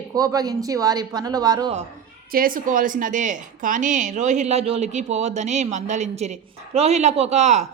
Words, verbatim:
కోపగించి వారి పనులు వారు చేసుకోవలసినదే, కానీ రోహిళ్ళ జోలికి పోవద్దని మందలించిరి. రోహిళ్ళకు ఒక